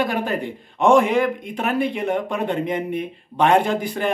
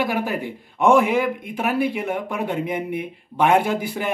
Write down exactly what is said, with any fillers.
करता येते. अहो हे इतरांनी केलं, परधर्मियांनी, बाहेरच्या तिसऱ्या